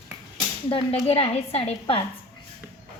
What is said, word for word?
दंडगेर आहे साडेपाच.